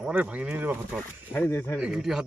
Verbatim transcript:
আমার ভাঙিয়ে নিয়ে যাবো হাত হাত ছাড়িয়ে দে ছাড়িয়ে ভিডিও হাত